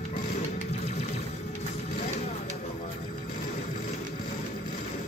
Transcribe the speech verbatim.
(no speech)